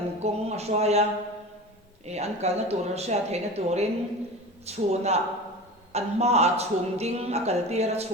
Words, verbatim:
an kong a hruaya e an kalna tur an hriat theihna turin chhuna an hma a chhum ding a kal tir a chhum